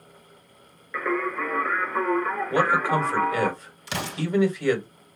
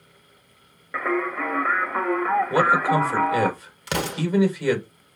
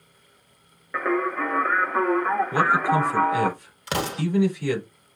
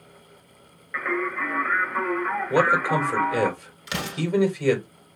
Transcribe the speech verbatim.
What a comfort if, even if he had